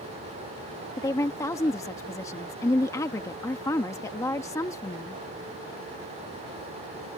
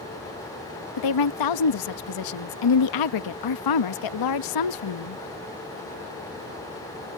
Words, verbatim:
They rent thousands of such positions, and in the aggregate, our farmers get large sums from them.